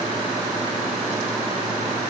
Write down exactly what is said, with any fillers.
(no speech)